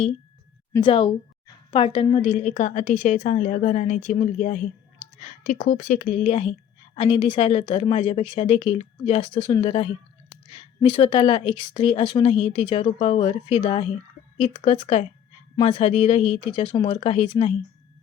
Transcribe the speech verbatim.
जाऊ पाटणमधील एका अतिशय चांगल्या घराण्याची मुलगी आहे. ती खूप शिकलेली आहे आणि दिसायला तर माझ्यापेक्षा देखील जास्त सुंदर आहे. मी स्वतःला एक स्त्री असूनही तिच्या रूपावर फिदा आहे. इतकंच काय, माझा धीरही तिच्यासमोर काहीच नाही.